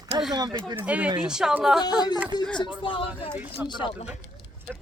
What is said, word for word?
Her zaman bekleriz. Evet inşallah. İnşallah.